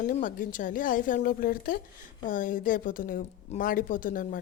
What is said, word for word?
అన్ని మగ్గించాలి. హై ఫ్లేమ్లో పెడితే ఇది అయిపోతుంది, మాడిపోతుంది అనమాట.